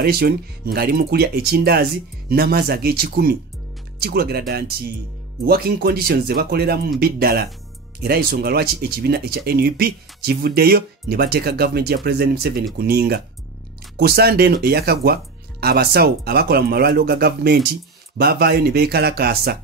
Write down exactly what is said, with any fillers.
operation ngali mukulya ekindazi namazi ag'ekikumi kikulagira ddala nti working conditions ze bakoleramu mbi ddala era isonga lwaki ekibina ekya N U P kivuddeyo ne bateeka government ya President Museveni kuninga. Ku Sunday eno eyakagwa abasawo abakola mu malwaliro ga government bavaayo ne beekalakaasa